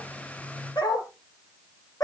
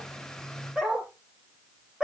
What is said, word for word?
(no speech)